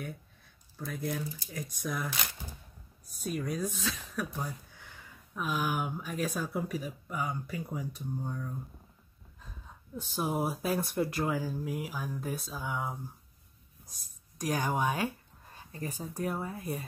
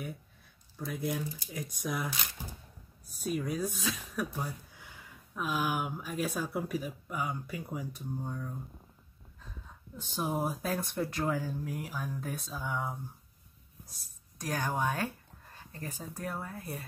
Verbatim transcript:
But again, it's a series. But um, I guess I'll complete the um, pink one tomorrow. So thanks for joining me on this um, D I Y. I guess a D I Y, yeah.